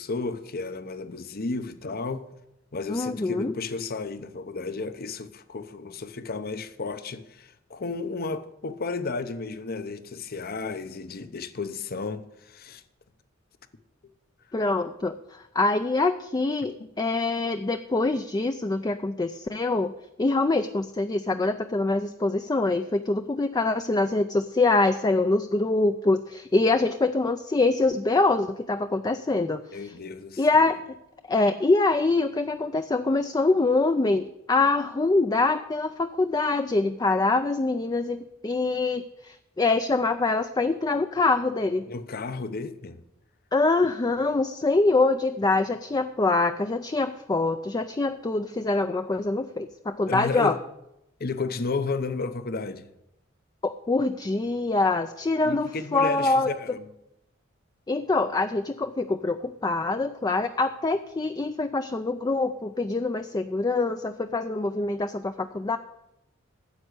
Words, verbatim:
professor, que era mais abusivo e tal, mas eu sinto que Uhum. depois que eu saí da faculdade, isso ficou, começou a ficar mais forte com uma popularidade mesmo, né, das redes sociais e de, de exposição. Pronto. Aí aqui, é, depois disso, do que aconteceu, e realmente, como você disse, agora está tendo mais exposição aí, foi tudo publicado assim nas redes sociais, saiu nos grupos, e a gente foi tomando ciência e os B Os do que estava acontecendo. Meu Deus do E, céu. a- é, e aí, o que que aconteceu? Começou um homem a rondar pela faculdade. Ele parava as meninas e, e, é, chamava elas para entrar no carro dele. No carro dele? Aham, um senhor de idade, já tinha placa, já tinha foto, já tinha tudo. Fizeram alguma coisa, não fez. Faculdade, ó, Ele continuou rodando pela faculdade. por dias, E o tirando que que as mulheres foto. fizeram? Então, a gente co- ficou preocupada, claro, até que e foi baixando o grupo, pedindo mais segurança, foi fazendo movimentação para a faculdade.